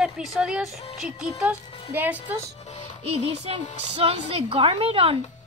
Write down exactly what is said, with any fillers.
episodios chiquitos de estos y dicen Sons de Garmadon.